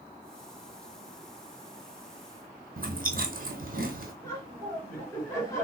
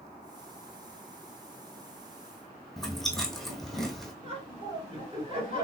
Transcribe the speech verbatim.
(no speech)